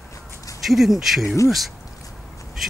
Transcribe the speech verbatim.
She didn't choose. She